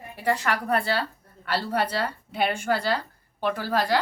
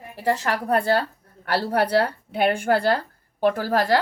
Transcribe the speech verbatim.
এটা শাক ভাজা, আলু ভাজা, ঢেঁড়স ভাজা, পটল ভাজা